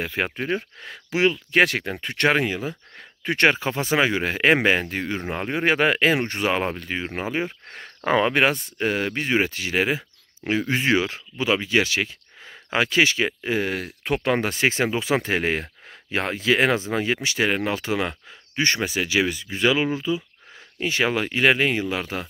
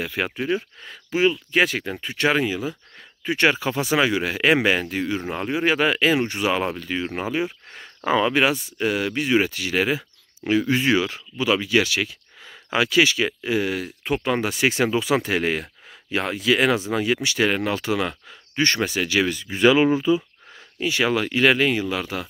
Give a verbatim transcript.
fiyat veriyor. Bu yıl gerçekten tüccarın yılı. Tüccar kafasına göre en beğendiği ürünü alıyor ya da en ucuza alabildiği ürünü alıyor. Ama biraz e, biz üreticileri e, üzüyor. Bu da bir gerçek. Ha, keşke e, toplamda seksen doksan T L'ye ya en azından yetmiş T L'nin altına düşmese ceviz güzel olurdu. İnşallah ilerleyen yıllarda